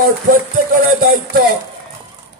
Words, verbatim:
প্ৰত্যেকৰে দায়িত্ব